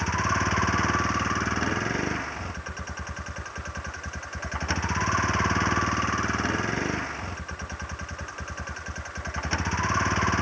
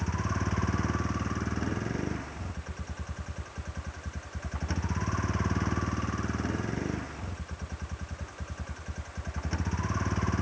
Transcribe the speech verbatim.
(no speech)